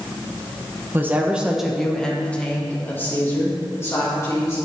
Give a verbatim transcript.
Was ever such a view entertained of Caesar, Socrates,